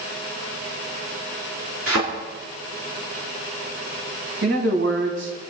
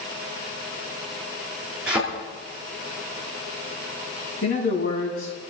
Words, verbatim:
In other words,